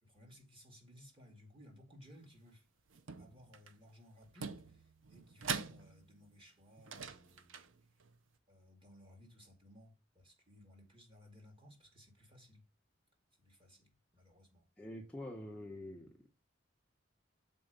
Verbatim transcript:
Le problème, c'est qu'ils ne sensibilisent pas. Et du coup, il y a beaucoup de jeunes qui veulent avoir euh, de l'argent rapide et qui font euh, de mauvais choix euh, dans leur vie, tout simplement. Parce qu'ils vont aller plus vers la délinquance parce que c'est plus facile. C'est plus facile, malheureusement. Et toi, euh,